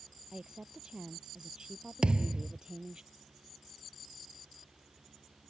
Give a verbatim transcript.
I accept the chance as a cheap opportunity of attaining